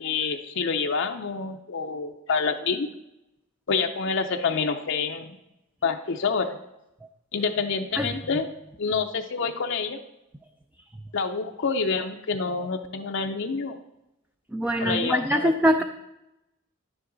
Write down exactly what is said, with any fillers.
eh, si lo llevamos o para la clínica, pues ya con el acetaminofén basta y sobra. Independientemente, no sé si voy con ella, la busco y vemos que no, no tenga nada el niño. Bueno, igual ya se está